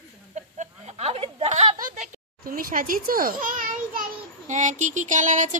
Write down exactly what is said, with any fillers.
আমি দাঁতও দেখি। তুমি সাজিয়েছো? হ্যাঁ কি কি কালার আছে